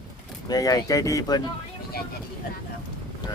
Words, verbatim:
แม่ใหญ่ใจดีเพิ่น